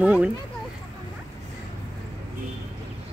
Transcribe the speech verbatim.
moon.